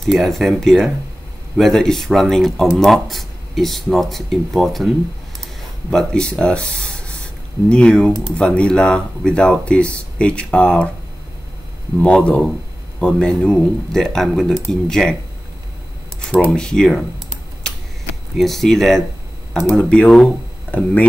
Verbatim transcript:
The example here, whether it's running or not is not important, but it's a new vanilla without this H R model or menu that I'm going to inject from here. You can see that I'm going to build a main